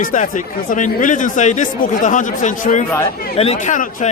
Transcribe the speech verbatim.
Static, because I mean, religions say this book is the one hundred percent truth, right, and it cannot change.